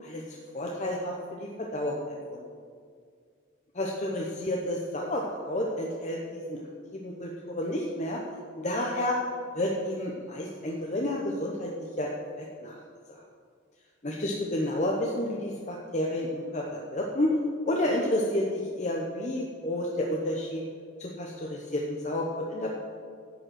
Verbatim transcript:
als vorteilhaft für die Verdauung empfunden. Pasteurisiertes Sauerkraut enthält diesen aktiven Kulturen nicht mehr, daher wird ihm meist ein geringer gesundheitlicher Effekt nachgesagt. Möchtest du genauer wissen, wie diese Bakterien im Körper wirken, oder interessiert dich eher, wie groß der Unterschied zu pasteurisiertem Sauerkraut in der